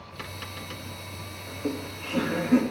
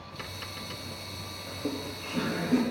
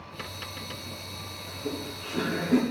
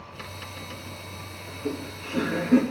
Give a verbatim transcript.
(no speech)